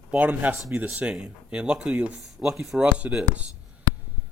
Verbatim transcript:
bottom has to be the same. And luckily, lucky for us, it is.